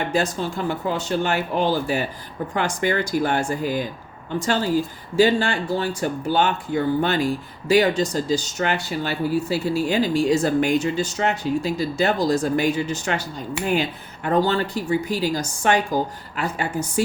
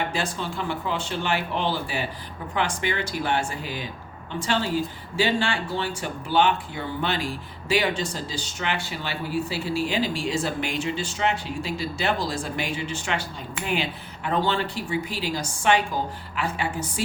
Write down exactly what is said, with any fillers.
That's going to come across your life, all of that. But prosperity lies ahead. I'm telling you, they're not going to block your money. They are just a distraction. Like when you thinking the enemy is a major distraction. You think the devil is a major distraction. Like, man, I don't want to keep repeating a cycle. I, I can see